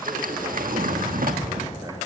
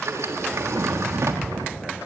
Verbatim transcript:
(no speech)